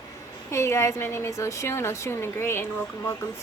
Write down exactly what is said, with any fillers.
Hey guys, my name is Oshun, Oshun the Great, and welcome, welcome